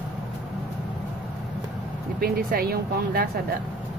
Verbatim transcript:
Depende sa iyong panglasa.